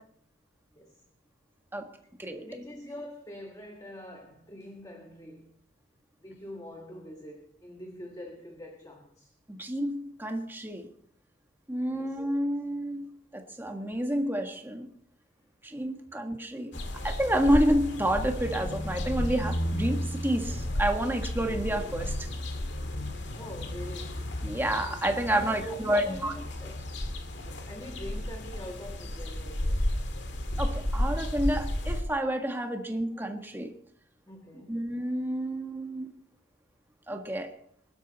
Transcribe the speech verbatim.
Okay, great. Which is your favorite uh, dream country which you want to visit in the future if you get chance? Dream country. Yes. Hmm, that's an amazing question. Dream country. I think I've not even thought of it as of now. I think only have dream cities. I want to explore India first. Oh, really? Yeah, I think I've not I have explored. any any dream country out of India you will say? Okay, out of India, if I were to have a dream country, Okay. mm, okay.